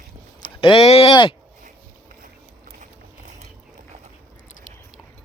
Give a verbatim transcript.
Ê, ê, ê.